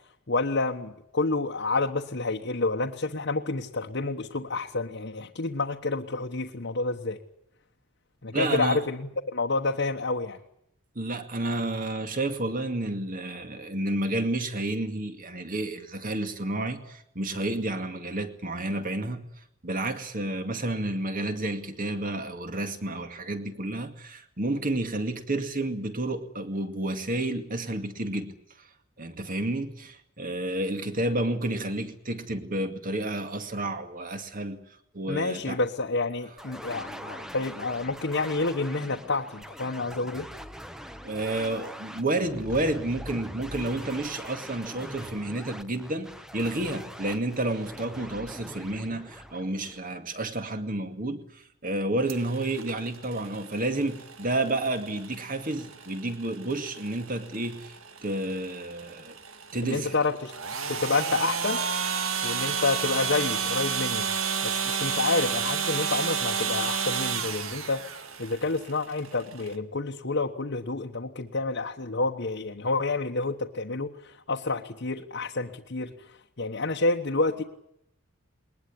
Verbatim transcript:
ولا كله عدد بس اللي هيقل؟ ولا انت شايف ان احنا ممكن نستخدمه باسلوب احسن؟ يعني احكي لي دماغك كده بتروح وتيجي في الموضوع ده ازاي. انا كده لا كده عارف انا ان انت في الموضوع ده فاهم قوي يعني. لا انا شايف والله ان ال- ان المجال مش هينهي، يعني الايه الذكاء الاصطناعي مش هيقضي على مجالات معينه بعينها. بالعكس، آه، مثلا المجالات زي الكتابه او الرسم او الحاجات دي كلها ممكن يخليك ترسم بطرق وبوسائل اسهل بكتير جدا. انت فاهمني؟ آه، الكتابه ممكن يخليك تكتب بطريقه اسرع واسهل و ماشي، بس يعني م- طيب آه، ممكن يعني يلغي المهنة بتاعتي، فاهم انا عايز اقول ايه؟ آه، وارد وارد، ممكن ممكن لو انت مش اصلا شاطر في مهنتك جدا يلغيها، لان انت لو مستواك متوسط في المهنه او مش مش اشطر حد موجود، آه، وارد ان هو يقضي عليك طبعا. اه فلازم ده بقى بيديك حافز ويديك بوش ان انت ت- ايه ت- ان انت تدرس. تعرف تش- تبقى انت احسن، وان انت تبقى زيي قريب مني. بس بس انت عارف، انا حاسس ان انت عمرك ما هتبقى احسن مني، لان انت الذكاء الاصطناعي انت ب- يعني بكل سهوله وبكل هدوء انت ممكن تعمل احسن اللي هو بي يعني هو يعمل اللي هو انت بتعمله اسرع كتير، احسن كتير. يعني انا شايف دلوقتي